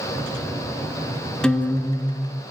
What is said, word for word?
(no speech)